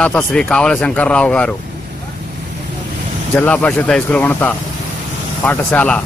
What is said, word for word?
శ్రీ కావల శంకర్రావు గారు జిల్లా పరిషత్ హైస్కూల్ ఉన్నత పాఠశాల